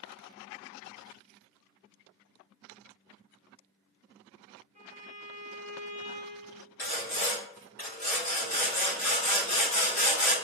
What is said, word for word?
(no speech)